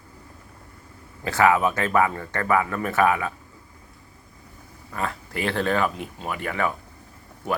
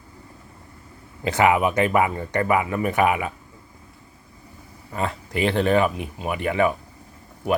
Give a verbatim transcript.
ไม่ขาว่าใกล้บ้านกับใกล้บ้านน้ำไม่ขาละอ่ะเทใส่เลยครับนี่หม้อเดือดแล้วตัว